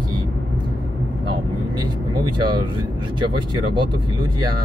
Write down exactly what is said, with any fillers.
taki, no, mówi, mówić o ży, życiowości robotów i ludzi, a